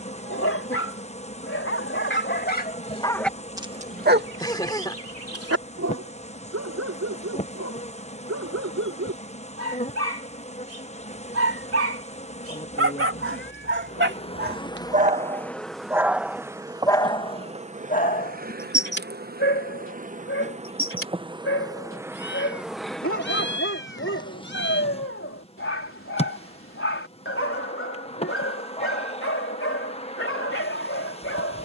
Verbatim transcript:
(no speech)